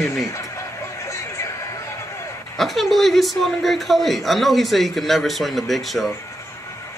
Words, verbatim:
unique. I can't believe he's swinging Great Khali. I know he said he could never swing the Big Show.